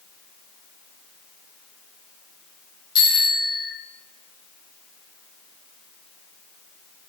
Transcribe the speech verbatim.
(no speech)